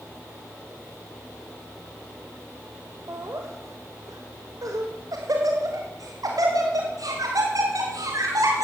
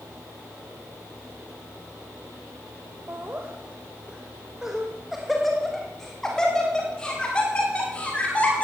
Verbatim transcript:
(no speech)